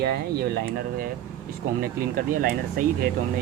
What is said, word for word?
है। ये लाइनर है, इसको हमने क्लीन कर दिया। लाइनर सही थे तो हमने